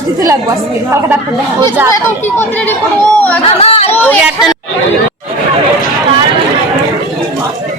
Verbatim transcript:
দিতে লাগবো আজকে কালকে ডাক্তার দেখাবো যা তো কি করতে রেডি করো না না ও একটা